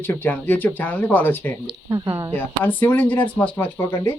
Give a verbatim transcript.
YouTube channel YouTube ఛానల్ని follow చేయండి. And civil engineers must మర్చిపోకండి,